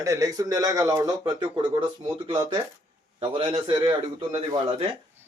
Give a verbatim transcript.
అంటే లెగ్స్ ఉండేలాగా అలా ఉండవు, ప్రతి ఒక్కటి కూడా స్మూత్ క్లాతే. ఎవరైనా సరే అడుగుతున్నది వాళ్ళదే.